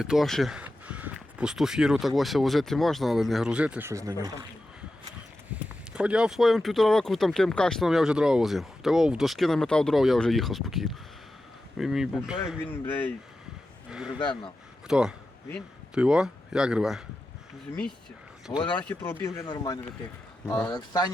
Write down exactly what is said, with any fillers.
То ще в пусту фіру так ось возити можна, але не грузити щось на нього. Хоч я в своєму півтора року там тим каштаном я вже дрова возив. Того в дошки наметав дров, я вже їхав спокійно. Він мій був... А він, блядь, рве нам. Хто? Він? Ти його? Як рве? З місця. Але зараз і пробіг вже нормально до тих. А як